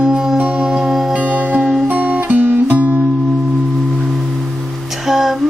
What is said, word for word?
ทำ